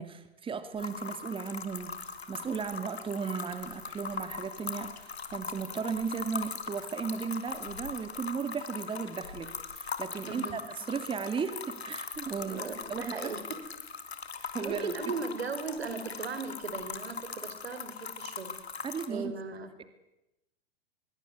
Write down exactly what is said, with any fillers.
في اطفال انت مسؤوله عنهم، مسؤوله عن وقتهم، عن اكلهم، عن حاجات تانية، فانت مضطره ان انت لازم توفقي ما بين ده وده ويكون مربح وبيزود دخلك. لكن انت مم. تصرفي عليه ده وخلاص حقيقي. يمكن قبل ما اتجوز انا كنت بعمل كده، يعني انا كنت بشتغل من حيث الشغل، قبل يعني الجواز ما